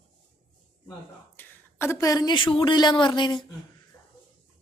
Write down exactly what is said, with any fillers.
അത് പെറിഞ്ഞ ചൂടില്ല എന്ന് പറഞ്ഞതിന്